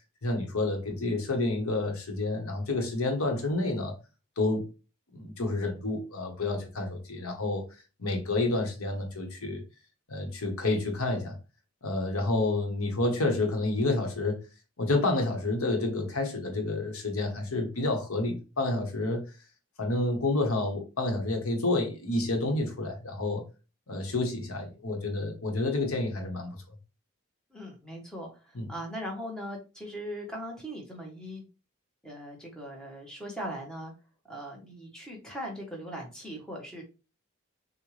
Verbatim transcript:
就像你说的，给自己设定一个时间，然后这个时间段之内呢，都嗯就是忍住，呃，不要去看手机，然后每隔一段时间呢，就去呃去可以去看一下，呃，然后你说确实可能一个小时，我觉得半个小时的这个开始的这个时间还是比较合理的，半个小时，反正工作上半个小时也可以做一一些东西出来，然后呃休息一下，我觉得我觉得这个建议还是蛮不错的。嗯，没错。嗯啊，那然后呢，其实刚刚听你这么一呃，这个呃说下来呢，呃，你去看这个浏览器或者是